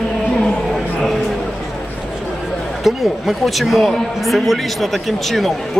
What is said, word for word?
Тому ми хочемо символічно таким чином